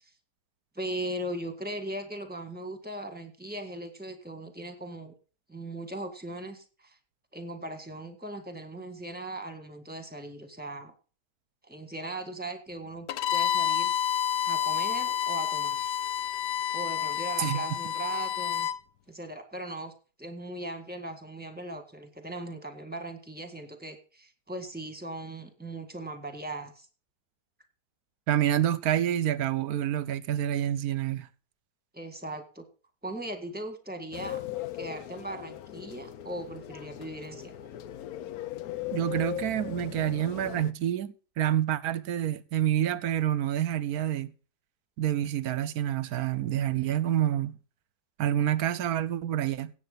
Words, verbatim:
Pero yo creería que lo que más me gusta de Barranquilla es el hecho de que uno tiene como muchas opciones en comparación con las que tenemos en Ciénaga al momento de salir. O sea, en Ciénaga tú sabes que uno puede salir a comer o a tomar, o de pronto ir a la plaza un rato, etcétera. Pero no, es muy amplia, la- son muy amplias las opciones que tenemos. En cambio, en Barranquilla siento que pues sí son mucho más variadas. Caminas dos calles y se acabó lo que hay que hacer allá en Ciénaga. Exacto. Juanjo, ¿y a ti te gustaría quedarte en Barranquilla o preferirías vivir en Ciénaga? Yo creo que me quedaría en Barranquilla gran parte de, de mi vida, pero no dejaría de, de visitar a Ciénaga. O sea, dejaría como alguna casa o algo por allá.